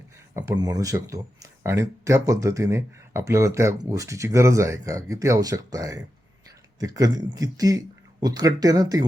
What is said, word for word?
आपण म्हणू शकतो. आणि त्या पद्धतीने आपल्याला त्या गोष्टीची गरज आहे का, किती आवश्यकता आहे, ते कधी किती उत्कटतेनं ती